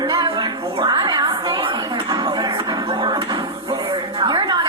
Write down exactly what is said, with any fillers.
No, I'm outstanding. You're not